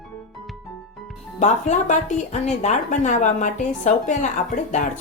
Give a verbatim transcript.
બાફલા બાટી અને દાળ બનાવવા માટે સૌ પહેલાં આપણે દાળ